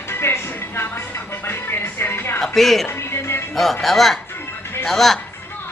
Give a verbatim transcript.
Apir. Oh, tawa. Tawa.